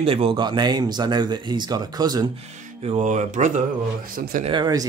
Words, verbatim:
They've all got names. I know that he's got a cousin or a brother or something. Where is he?